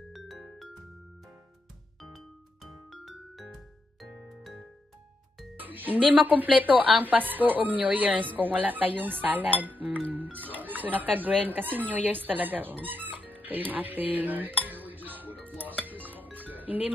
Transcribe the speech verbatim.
Hindi makumpleto ang Pasko o New Year's kung wala tayong salad. Mm. So, naka-green kasi New Year's talaga. Oh. Ito yung ating... Hindi